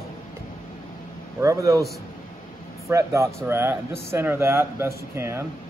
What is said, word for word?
wherever those fret dots are at, and just center that the best you can.